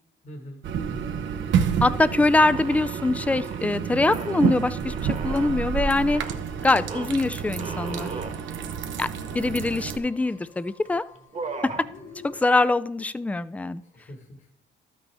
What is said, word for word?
Hı hı. Hatta köylerde biliyorsun şey, eee, tereyağı kullanılıyor, başka hiçbir şey kullanılmıyor ve yani gayet uzun yaşıyor insanlar. Yani bire bir ilişkili değildir tabii ki de. Çok zararlı olduğunu düşünmüyorum yani.